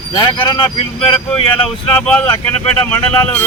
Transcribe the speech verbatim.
దయాకరణ పిలుపు మేరకు ఇలా హుస్నాబాద్ అక్కెన్నపేట మండలాలు